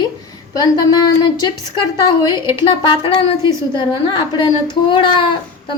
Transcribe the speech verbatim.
પણ તમે આને ચિપ્સ કરતા હોય એટલા પાતળા નથી સુધારવાના, આપણે એને થોડા